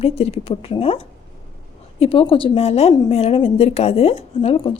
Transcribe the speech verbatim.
அப்படியே திருப்பி போட்டுருங்க. இப்போது கொஞ்சம் மேலே மேலே வெந்திருக்காது, அதனால் கொஞ்சம்